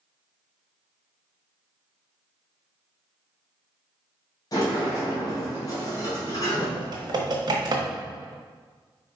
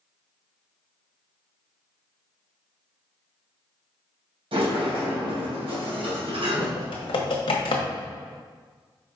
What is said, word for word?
(no speech)